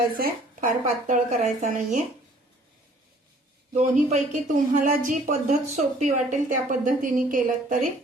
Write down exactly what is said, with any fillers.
फार पातळ करायचा नाहीये. दोन्ही पैकी तुम्हाला जी पद्धत सोपी वाटेल त्या पद्धतीने केलं तरी